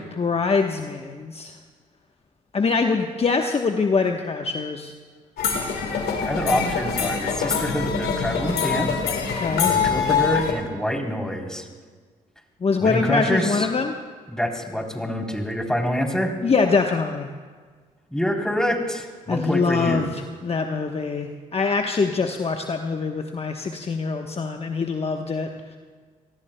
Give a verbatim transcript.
Bridesmaids. I mean, I would guess it would be Wedding Crashers. Other options are The Sisterhood of the Traveling Band, okay. Interpreter, and White Noise. Was Wedding, Wedding Crashers, Crashers one of them? That's what's one of them too. Is that your final answer? Yeah, definitely. You're correct. One I point for you. I loved that movie. I actually just watched that movie with my sixteen-year-old son, and he loved it.